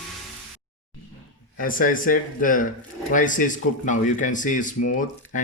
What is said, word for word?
As I said, the rice is cooked now. You can see smooth and